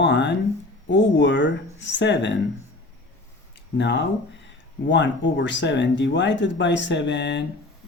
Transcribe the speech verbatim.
one over seven. Now one over seven divided by seven